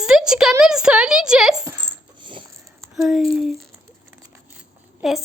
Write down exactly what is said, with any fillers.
Size çıkanları söyleyeceğiz. Ay. Neyse